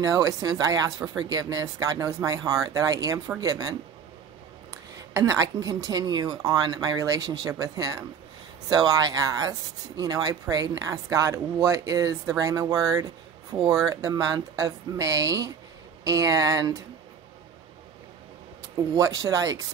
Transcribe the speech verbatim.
know, as soon as I ask for forgiveness, God knows my heart, that I am forgiven and that I can continue on my relationship with Him. So I asked, you know, I prayed and asked God, what is the Rhema word for the month of May? And what should I expect?